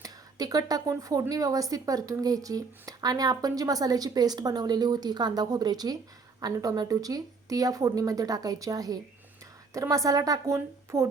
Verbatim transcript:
तिखट टाकून फोडणी व्यवस्थित परतून घ्यायची आणि आपण जी मसाल्याची पेस्ट बनवलेली होती कांदा खोबऱ्याची आणि टोमॅटोची ती या फोडणीमध्ये टाकायची आहे. तर मसाला टाकून फोड